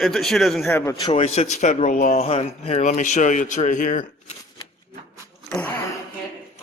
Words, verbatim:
It, she doesn't have a choice. It's federal law, hon. Here, let me show you. It's right here.